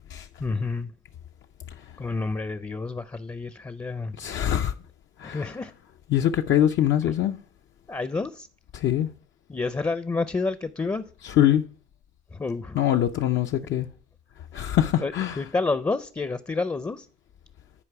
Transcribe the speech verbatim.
Ujú. Como en nombre de Dios, bajarle ahí el jale a... ¿Y eso que acá hay dos gimnasios, eh? ¿Hay dos? Sí. ¿Y ese era el más chido al que tú ibas? Sí. Uf. No, el otro no sé qué. ¿Fuiste a los dos? ¿Llegaste a ir a los dos?